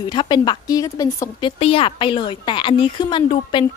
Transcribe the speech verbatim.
หรือถ้าเป็นบักกี้ก็จะเป็นทรงเตี้ยๆไปเลยแต่อันนี้คือมันดูเป็น